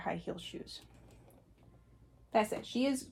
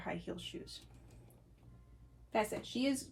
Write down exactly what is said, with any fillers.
high heel shoes. That's it. She is